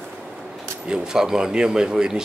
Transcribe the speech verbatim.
ia ua whaamaunia mai hoi ni